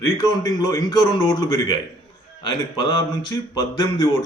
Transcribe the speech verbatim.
రీకౌంటింగ్లో ఇంకా రెండు ఓట్లు పెరిగాయి. ఆయనకు పదహారు నుంచి పద్దెనిమిది ఓట్లు